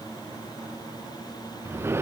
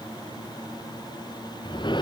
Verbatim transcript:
(no speech)